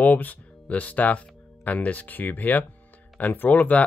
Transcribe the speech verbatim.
orbs, the staff, and this cube here. And for all of that,